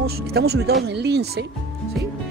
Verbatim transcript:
Estamos ubicados en Lince, ¿sí?